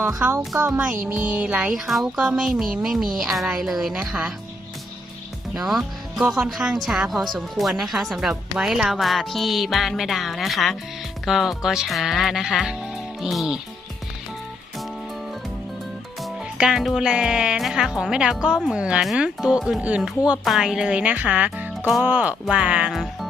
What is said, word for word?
เขาก็ไม่มีไลค์เขาก็ไม่มีไม่มีอะไรเลยนะคะเนาะก็ค่อนข้างช้าพอสมควรนะคะสำหรับไว้ลาวาที่บ้านแม่ดาวนะคะก็ก็ช้านะคะนี่การดูแลนะคะของแม่ดาวก็เหมือนตัวอื่นๆทั่วไปเลยนะคะก็วาง